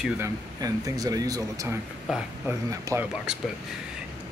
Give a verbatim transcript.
few of them and things that I use all the time, uh, other than that plyo box. But